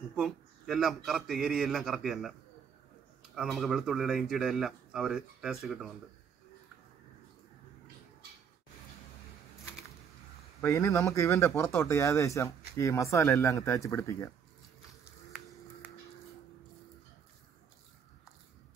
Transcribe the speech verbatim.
ഉപ്പും എല്ലാം കറക്റ്റ്, എരി എല്ലാം കറക്റ്റ് തന്നെ. അത് നമുക്ക് വെളുത്തുള്ളിയുടെ ഇഞ്ചിയുടെ എല്ലാം ആ ഒരു ടേസ്റ്റ് കിട്ടുന്നുണ്ട്. അപ്പോൾ ഇനി നമുക്ക് ഇവൻ്റെ പുറത്തോട്ട് ഏകദേശം ഈ മസാല എല്ലാം അങ്ങ് തേച്ച് പിടിപ്പിക്കാം.